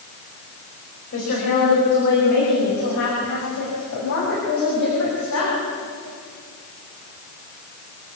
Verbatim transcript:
Mister Harold was delayed making it till half past six, but Margaret told him different stuff.